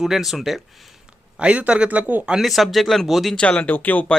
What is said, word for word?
students ఉంటే ఐదు తరగతులకు అన్ని సబ్జెక్టులను బోధించాలంటే ఒకే ఉపాధ్యాయుడు